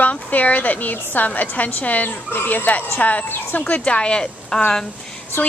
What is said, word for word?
bump there that needs some attention, maybe a vet check, some good diet. Um, so